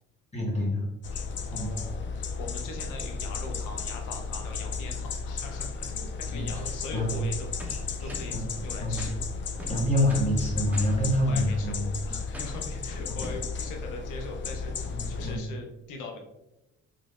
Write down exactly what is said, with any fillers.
对的对的。嗯。我们之前的有羊肉汤、羊杂汤，还有羊面汤，感觉羊的所有部位都可以都可以用来吃。羊面我还没吃过，羊面汤我也没吃过，羊面我也不是很能接受，但是确实是地道的。